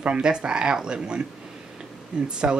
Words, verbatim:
from. That's the outlet one. And so